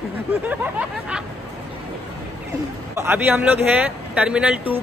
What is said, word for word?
अभी हम लोग है टर्मिनल टू